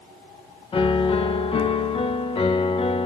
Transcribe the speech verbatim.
(no speech)